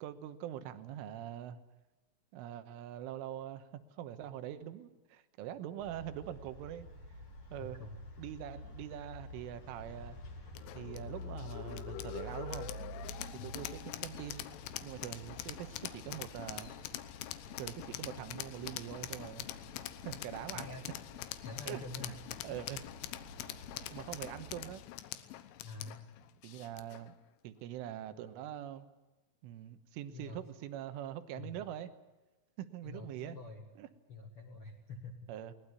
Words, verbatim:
có có, có một thằng á hả, ờ, lâu lâu không phải sao hồi đấy đúng cảm giác đúng ờ, đúng phần cục luôn đấy. Ừ. Còn đi ra đi ra thì ờ, thời ờ, thì ờ, lúc mà mà được giờ giải lao đúng không, thì tôi tôi sẽ xem tin, nhưng mà thường sẽ, sẽ, sẽ chỉ có một ờ, thường sẽ chỉ có một thằng mua một ly mì thôi, xong rồi cả đám ăn. ăn nhắn là cho thế này. Ừ. Mà không phải ăn chung đó, À, kiểu như là kiểu, kiểu như là tụi nó ừm, xin xin húp, xin uh, húp kém miếng nước thôi ấy. như Miếng nước ngồi mì khác ấy. ngồi, như ngồi khác ngồi. Ừ.